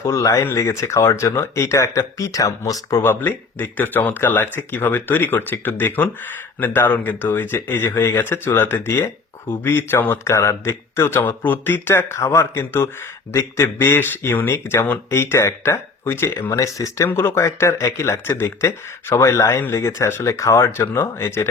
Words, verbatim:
ফুল line লেগেছে খাওয়ার জন্য। এইটা একটা পিঠা মোস্ট প্রবাবলি, দেখতেও চমৎকার লাগছে। কিভাবে তৈরি করছে একটু দেখুন, মানে দারুণ কিন্তু। ওই যে এই যে হয়ে গেছে চুলাতে দিয়ে, খুবই চমৎকার আর দেখতেও চমৎকার। প্রতিটা খাবার কিন্তু দেখতে বেশ ইউনিক। যেমন এইটা একটা, ওই যে মানে সিস্টেমগুলো কয়েকটার একই লাগছে দেখতে, সবাই লাইন লেগেছে আসলে খাওয়ার জন্য। এই যে